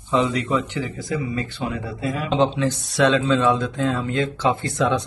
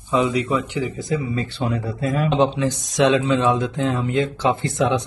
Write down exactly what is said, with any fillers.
हल्दी को अच्छे तरीके से मिक्स होने देते हैं। अब अपने सैलेड में डाल देते हैं हम ये काफी सारा